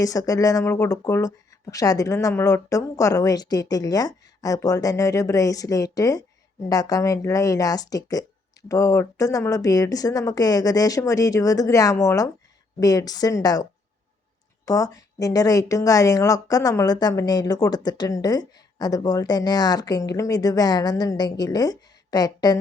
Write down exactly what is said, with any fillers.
പീസൊക്കെ അല്ലേ നമ്മൾ കൊടുക്കുള്ളൂ. പക്ഷെ അതിലും നമ്മൾ ഒട്ടും കുറവ് വരുത്തിയിട്ടില്ല. അതുപോലെ തന്നെ ഒരു ബ്രേസ്ലെറ്റ് ഉണ്ടാക്കാൻ വേണ്ടിയുള്ള ഇലാസ്റ്റിക്. അപ്പോൾ ഒട്ടും നമ്മൾ ബീഡ്സ് നമുക്ക് ഏകദേശം ഒരു ഇരുപത് ഗ്രാമോളം ബീഡ്സ് ഉണ്ടാവും. അപ്പോൾ ഇതിൻ്റെ റേറ്റും കാര്യങ്ങളൊക്കെ നമ്മൾ തമ്പനെയിലിൽ കൊടുത്തിട്ടുണ്ട്. അതുപോലെ തന്നെ ആർക്കെങ്കിലും ഇത് വേണമെന്നുണ്ടെങ്കിൽ പെട്ടെന്ന്